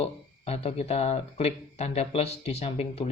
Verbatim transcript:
atau kita klik tanda plus di samping tulisan